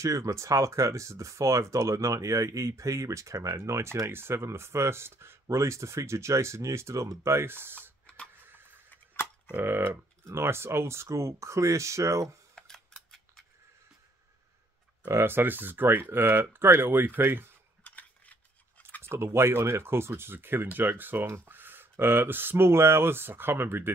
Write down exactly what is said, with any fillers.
Of Metallica. This is the five dollar ninety-eight E P, which came out in nineteen eighty-seven, the first release to feature Jason Newsted on the bass. Uh, nice old school clear shell. Uh, so this is great, uh, great little E P. It's got The Weight on it, of course, which is a Killing Joke song. Uh, the Small Hours, I can't remember who did